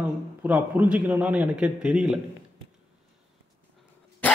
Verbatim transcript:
பூரா புரிஞ்சுக்கணும்னான்னு எனக்கே தெரியல.